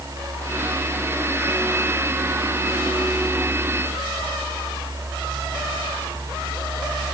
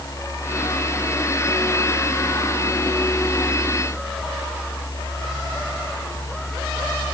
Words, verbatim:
(no speech)